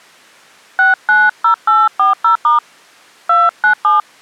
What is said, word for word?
(no speech)